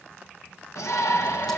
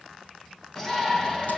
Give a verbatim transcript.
(no speech)